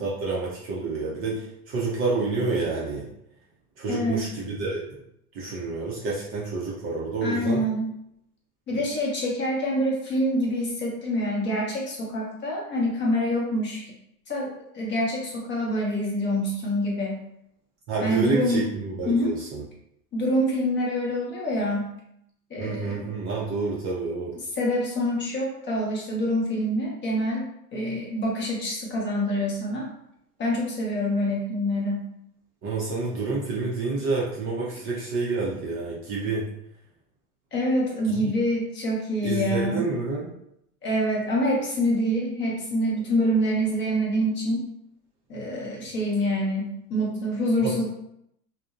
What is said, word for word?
Tatlı dramatik oluyor ya. Bir de çocuklar oynuyor ya hani. Çocukmuş Evet. gibi de düşünmüyoruz. Gerçekten çocuk var orada. O yüzden Aynen. Bir de şey çekerken böyle film gibi hissettirmiyor. Yani gerçek sokakta hani kamera yokmuş. Ta- Gerçek sokağı böyle izliyormuşsun gibi. ha Yani böyle bir durum çekim Hı var hı. diyorsun. Durum filmleri öyle oluyor ya. Hı hı E, hı. Ha, doğru tabii o. Sebep sonuç yok da o işte durum filmi genel e, bakış açısı kazandırıyor sana. Ben çok seviyorum öyle filmleri. Ama sana durum filmi deyince aklıma bak direkt şey geldi ya. Gibi. Evet, Gibi gibi çok iyi izledin ya. mi? Evet ama hepsini değil. Hepsini bütün bölümlerini izleyemediğim için e, şeyim yani mutlu, Bak huzursuz.